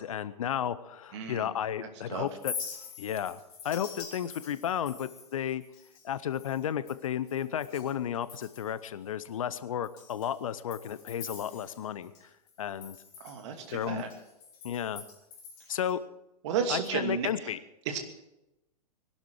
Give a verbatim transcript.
And now, you know, Mm, I that's I'd hoped that, tough. yeah, I'd hoped that things would rebound, but they after the pandemic, but they they in fact they went in the opposite direction. There's less work, a lot less work, and it pays a lot less money. And Oh, that's too there, bad. yeah. So Well, that's I such a can't make ends ne- meet. it's